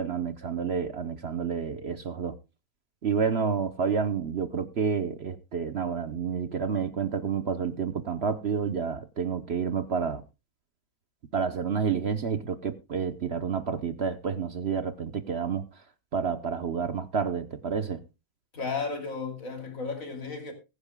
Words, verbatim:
bueno, anexándole, anexándole esos dos. Y bueno, Fabián, yo creo que este, nada, bueno, ni siquiera me di cuenta cómo pasó el tiempo tan rápido. Ya tengo que irme para, para hacer unas diligencias y creo que eh, tirar una partidita después. No sé si de repente quedamos para, para jugar más tarde, ¿te parece? Claro, yo eh, recuerda que yo te dije que